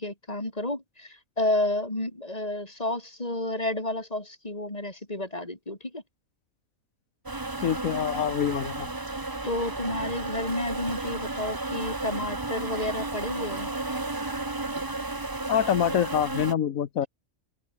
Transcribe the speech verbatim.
कि एक काम करो, अ, म, अ, सॉस, रेड वाला सॉस की वो मैं रेसिपी बता देती हूँ, ठीक है। ठीक है, हाँ हाँ वही वाला, हाँ। तो तुम्हारे घर में अभी मुझे ये बताओ कि टमाटर वगैरह पड़े हुए हैं? हाँ टमाटर हाँ है ना, वो बहुत सारा।